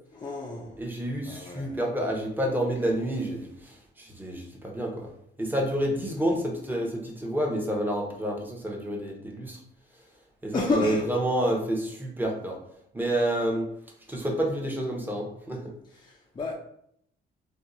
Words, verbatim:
Oh. Et j'ai eu super peur. Ah, j'ai pas dormi de la nuit, j'étais, j'étais pas bien quoi. Et ça a duré dix secondes cette petite, cette petite voix, mais ça, j'ai l'impression que ça va durer des, des lustres. Et ça m'a vraiment fait super peur. Mais euh, je te souhaite pas de vivre des choses comme ça. Hein. Bah,